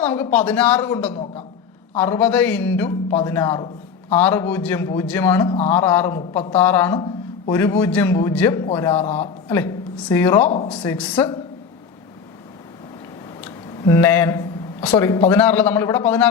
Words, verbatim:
നമുക്ക് പതിനാറ് കൊണ്ടൊന്ന് നോക്കാം. അറുപത് ഇൻറ്റു പതിനാറ്, ആറ് പൂജ്യം പൂജ്യമാണ്, ആറ് ആറ് മുപ്പത്തി ആറാണ്, ഒരു പൂജ്യം പൂജ്യം ഒരാറ് ആറ് അല്ലേ, സീറോ സിക്സ് നയൻ സോറി പതിനാറിൽ നമ്മളിവിടെ പതിനാറ്